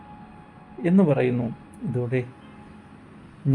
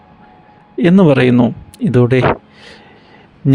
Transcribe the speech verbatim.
എന്ന് പറയുന്നു. ഇതോടെ